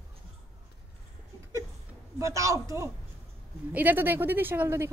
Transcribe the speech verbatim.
बताओ तो, इधर तो देखो दीदी, शक्ल तो दिखा।